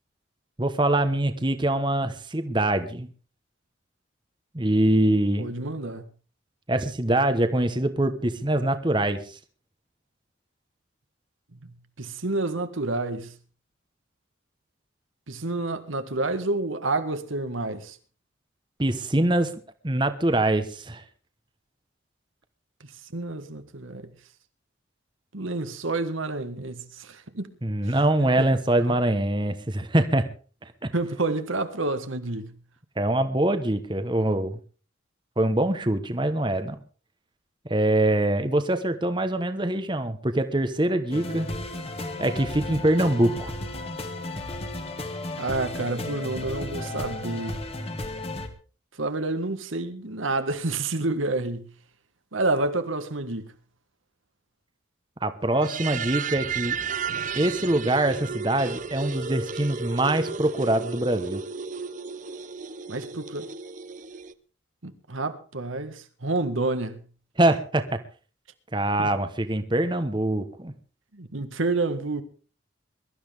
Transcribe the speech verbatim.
Vou falar a minha aqui, que é uma cidade. E Pode mandar. essa cidade é conhecida por piscinas naturais. Piscinas naturais. Piscinas na- naturais ou águas termais? Piscinas naturais. Piscinas naturais. Lençóis maranhenses. Não é Lençóis Maranhenses. Pode ir para a próxima dica. É uma boa dica. Ô, foi um bom chute, mas não é, não. É, e você acertou mais ou menos a região, porque a terceira dica é que fica em Pernambuco. Ah, cara, por nome eu não vou saber. Pra falar a verdade, eu não sei nada desse lugar aí. Vai lá, vai para a próxima dica. A próxima dica é que esse lugar, essa cidade, é um dos destinos mais procurados do Brasil. Mais procura. Rapaz, Rondônia. Calma, fica em Pernambuco. Em Pernambuco.